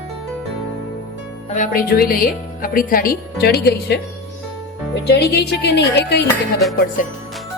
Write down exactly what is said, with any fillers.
હવે આપણે જોઈ લઈએ આપણી થાળી ચડી ગઈ છે. ચડી ગઈ છે કે નહીં એ કઈ રીતે ખબર પડશે?